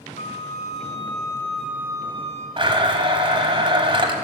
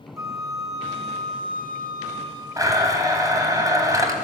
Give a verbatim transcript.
(no speech)